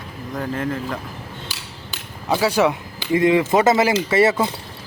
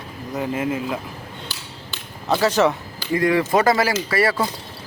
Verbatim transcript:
ಇಲ್ಲ ಇನ್ನೇನು ಇಲ್ಲ. ಆಕಾಶ ಇದು ಫೋಟೋ ಮೇಲೆ ಹಿಂಗೆ ಕೈ ಹಾಕು.